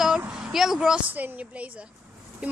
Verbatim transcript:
You have a grass stain in your blazer.